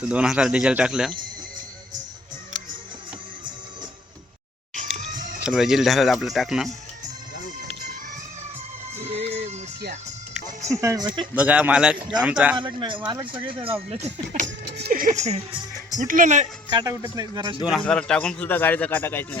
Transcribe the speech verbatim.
तर दोन हजार डिझेल टाकलं. चल डिझेल झालं आपलं टाकणं. बघा मालक आमचा मालक सगळे उठलं नाही, काटा उठत नाही. जरा दोन हजार टाकून सुद्धा गाडीचा काटा काहीच नाही.